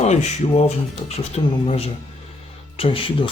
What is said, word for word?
No i siłownik, także w tym numerze części do